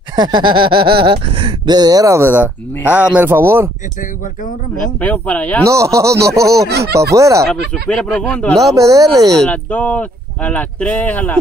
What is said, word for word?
De veras, ¿verdad? Me... Hágame el favor. Este igual que don Ramón. Le pego para allá. No, no, para afuera. Suspire profundo. No, me dele. A las dos, a las tres, a las